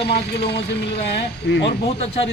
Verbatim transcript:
समाज के लोगों से मिल रहे हैं और बहुत अच्छा